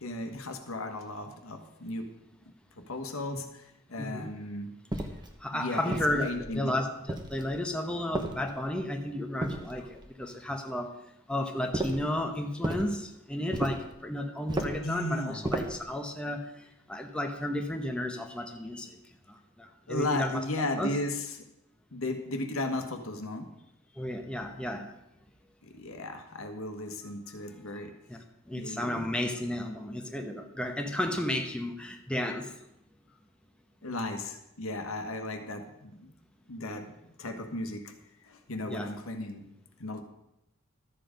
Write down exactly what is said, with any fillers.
it has brought a lot of new proposals. Um, Ha- yeah, Have you it's heard great the in last the, the latest album of Bad Bunny? I think you're going to like it because it has a lot of Latino influence in it, like not only reggaeton but also like salsa, like, like from different genres of Latin music. Uh, yeah. Debe tirar like más yeah, fotos. this de, debí tirar más fotos, ¿no? Oh yeah, yeah, yeah, Yeah, I will listen to it very. yeah. It's an amazing album. It's good. It's going to make you dance. Nice. Yeah, I, I like that that type of music, you know, when Yeah. I'm cleaning and all